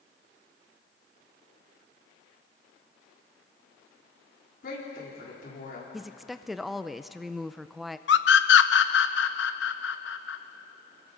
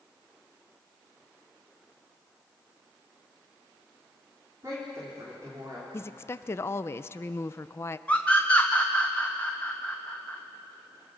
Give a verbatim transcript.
He's expected always to remove her quiet.